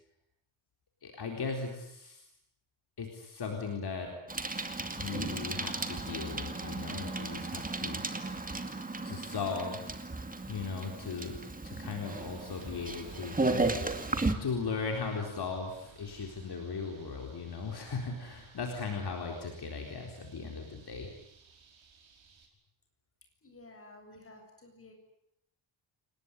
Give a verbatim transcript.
I guess it's it's something that you have to deal with, to solve, you know, to to kind of also be able to to learn how to solve issues in the real world, you know. That's kind of how I took it, I guess, at the end of the day. Yeah, we have to be